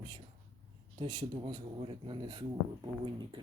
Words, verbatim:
Те, що до вас говорять на НСУ, ви повинні